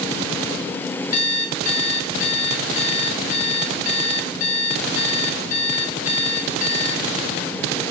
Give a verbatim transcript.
(no speech)